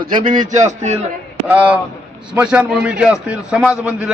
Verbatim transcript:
जमिनीचे असतील, स्मशानभूमीचे असतील, समाज मंदिर